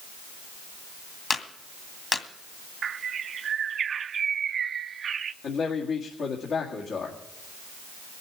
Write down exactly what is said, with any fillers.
And Larry reached for the tobacco jar.